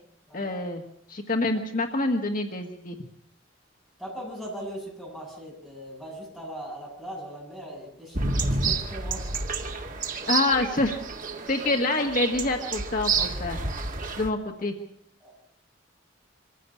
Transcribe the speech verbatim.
euh, j'ai quand même, tu m'as quand même donné des idées. T'as pas besoin d'aller au supermarché, va juste à la, à la plage, à la mer et pêcher. Ah, c'est que là, il est déjà trop tard pour ça, de mon côté.